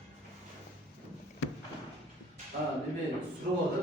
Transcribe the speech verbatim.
Ha, demek sürü vardı.